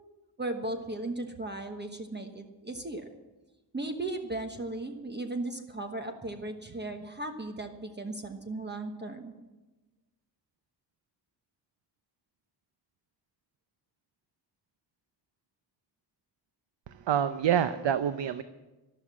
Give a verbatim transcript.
We're both willing to try, which would make it easier. Maybe eventually we even discover a favorite shared hobby that becomes something long term. Um, yeah, that will be amazing.